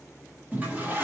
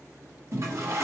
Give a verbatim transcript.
(no speech)